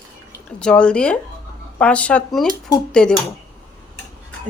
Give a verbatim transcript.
জল দিয়ে পাঁচ সাত মিনিট ফুটতে দেব।